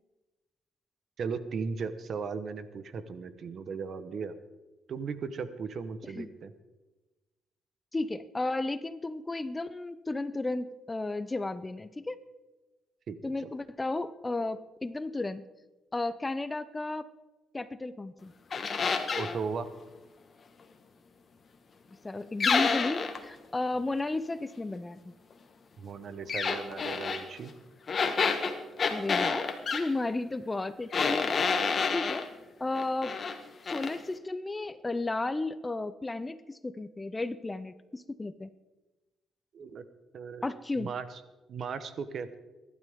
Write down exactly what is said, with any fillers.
चलो तीन ज- सवाल मैंने पूछा, तुमने तीनों का जवाब दिया। तुम भी कुछ अब पूछो मुझसे, देखते हैं। ठीक है, अ, लेकिन तुमको एकदम तुरंत तुरंत अ, जवाब देना है, ठीक है? ठीक तो है, मेरे को चलो। बताओ अ, एकदम तुरंत, अ, कनाडा का कैपिटल कौन सा है? ओटोवा। ऐसा एकदम सही। अ, मोनालिसा किसने बनाया था? Mona Lisa Leonardo da Vinci. अरे वाह, तुम्हारी तो बहुत अच्छी है। ठीक है, सोलर सिस्टम में अ, लाल प्लैनेट किसको कहते हैं? रेड प्लैनेट किसको कहते हैं और क्यों? मार्स। मार्स को कहते